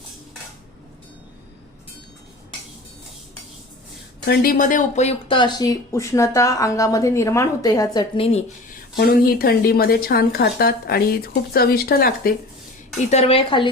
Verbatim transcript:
थंडीमध्ये उपयुक्त अशी उष्णता अंगामध्ये निर्माण होते ह्या चटणीनी, म्हणून ही थंडीमध्ये छान खातात आणि खूप चविष्ट लागते. इतर वेळ खाल्ली